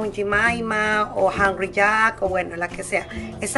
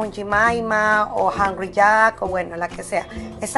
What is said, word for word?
un Jemima o Hungry Jack o bueno, la que sea. Esa